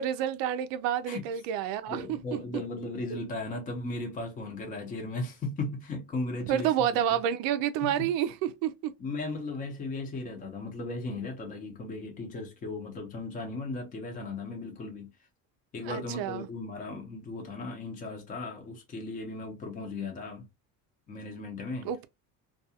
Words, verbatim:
Result आने के बाद निकल के आया। जब जब मतलब रिजल्ट आया ना तब मेरे पास फोन कर रहा है चेयरमैन, फिर तो बहुत हवा कॉन्ग्रेचुलेशन। बन गई होगी तुम्हारी। मैं मतलब वैसे वैसे ही रहता था, मतलब वैसे ही रहता था कि कभी के टीचर्स के वो मतलब चमचा नहीं बन जाती, वैसा ना था मैं बिल्कुल भी। एक बार तो अच्छा। मतलब वो हमारा जो वो था ना इंचार्ज था, उसके लिए भी मैं ऊपर पहुंच गया था मैनेजमेंट में।